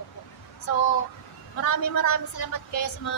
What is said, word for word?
So, marami marami salamat kayo sa mga